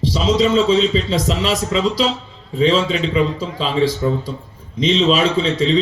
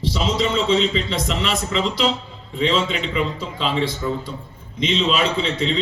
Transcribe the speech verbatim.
సముద్రంలో వదిలిపెట్టిన సన్నాసి ప్రభుత్వం రేవంత్ రెడ్డి ప్రభుత్వం, కాంగ్రెస్ ప్రభుత్వం. నీళ్లు వాడుకునే తెలివి